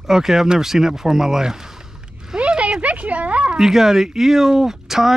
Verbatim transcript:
Okay, I've never seen that before in my life. We need to take a picture of that. You got an eel, tide.